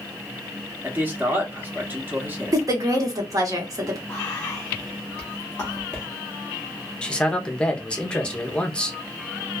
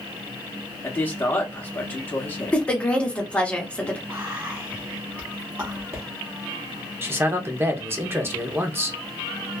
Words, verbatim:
At this thought, Passepartout tore his hair. It's the greatest of pleasure, said the... She sat up in bed and was interested at once.